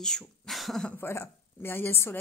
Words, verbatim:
Il est chaud. Voilà. Mais il y a le soleil.